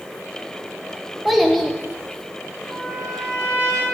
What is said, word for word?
Hola, mira.